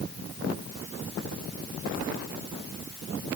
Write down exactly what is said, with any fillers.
(no speech)